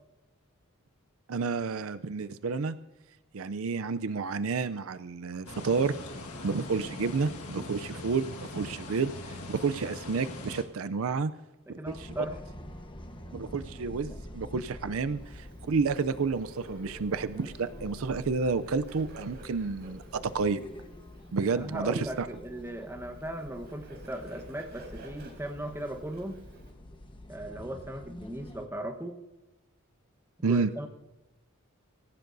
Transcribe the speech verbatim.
انا بالنسبه لنا يعني ايه، عندي معاناه مع الفطار. ما باكلش جبنه، ما باكلش فول، ما باكلش بيض، ما باكلش اسماك بشتى انواعها، ما كده باكلش بط، فطرت. ما باكلش وز، ما باكلش حمام. كل الاكل ده كله يا مصطفى مش ما بحبوش، لا يا مصطفى الاكل ده لو كلته انا ممكن اتقيأ. بجد ما انا اقدرش هقول لك استحمل. اللي انا فعلا ما باكلش الس- الاسماك، بس في كام نوع كده باكلهم. آه، اللي هو السمك الدنيس لو تعرفه، امم. والسمك